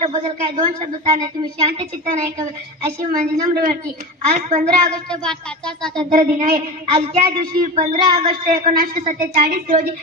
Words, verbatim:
बद्दल काय दोन शब्द सांगण्यात तुम्ही शांत चित्ताने ऐकावे अशी माझी नम्र विनंती। आज पंधरा ऑगस्ट भारताचा स्वातंत्र्य दिन आहे। आज त्या दिवशी पंधरा ऑगस्ट एकोणीसशे सत्तेचाळीस रोजी